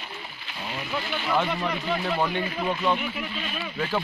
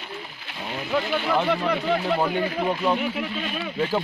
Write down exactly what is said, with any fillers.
और आज हमारी टीम ने morning two O clock wake up